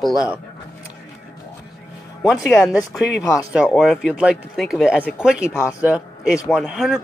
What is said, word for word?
below. Once again, this creepypasta, or if you'd like to think of it as a quickie pasta, is one hundred